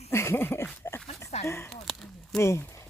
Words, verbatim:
นี่